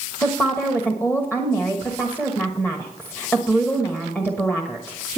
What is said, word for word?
Her father was an old unmarried professor of mathematics, a brutal man and a braggart.